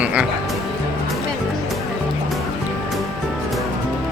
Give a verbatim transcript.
อ่ะ